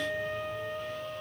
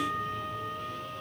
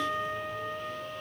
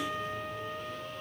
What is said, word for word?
(no speech)